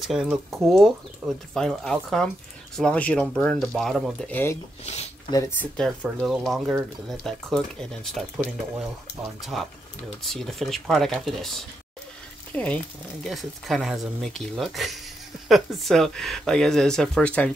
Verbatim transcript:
It's going to look cool with the final outcome. As long as you don't burn the bottom of the egg, let it sit there for a little longer, let that cook, and then start putting the oil on top. You'll see the finished product after this. Okay, I guess it kind of has a Mickey look. So, like I said, it's the first time